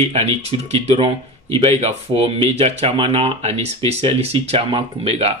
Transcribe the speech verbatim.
ani Turki dɔrɔn i b'a ye k'a fɔ media caman na ani spécialiste caman kun bɛ ka